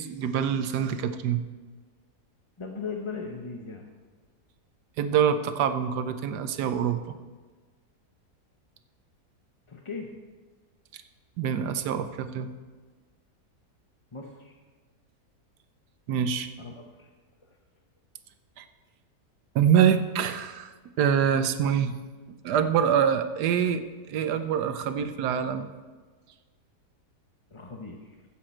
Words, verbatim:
جبال سانت كاترين. ده بدأ جبال إندونيسيا. الدولة بتقع بين قارتين آسيا وأوروبا. تركيا. بين آسيا وأفريقيا. مصر. ماشي. الملك آه اسمه ايه؟ أكبر آه ايه ايه أكبر أرخبيل في العالم؟ أرخبيل